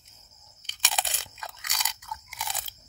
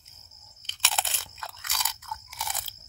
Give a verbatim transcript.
(no speech)